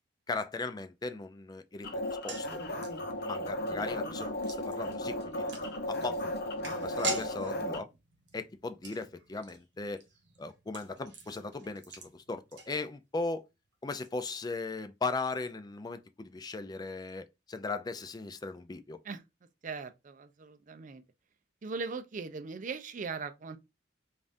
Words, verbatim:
Caratterialmente non eri predisposto, manga magari una persona con cui stai parlando sì, quindi ha fatto una strada diversa dalla tua e ti può dire effettivamente, uhm, come è andata cosa è andato bene e cosa è andato storto. È un po' come se fosse barare nel momento in cui devi scegliere se andare a destra e a sinistra in un bivio. Certo, assolutamente. Ti volevo chiedermi, riesci a raccon